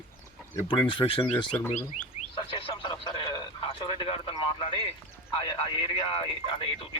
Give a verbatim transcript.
ఎప్పుడు ఇన్స్పెక్షన్ చేస్తారు మీరు? సార్ చేస్తాం సార్. ఒకసారి అశోక్ రెడ్డి గారితో మాట్లాడి ఆ ఏరియా అంటే ఇటు